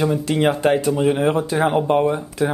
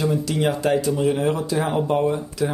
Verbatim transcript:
om een tien jaar tijd een miljoen euro te gaan opbouwen, te gaan